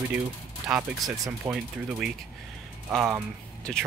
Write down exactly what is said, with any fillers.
We do topics at some point through the week um, to try